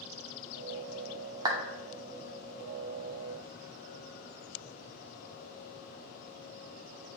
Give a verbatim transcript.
(no speech)